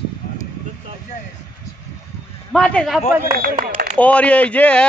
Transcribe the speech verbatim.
और ये ये है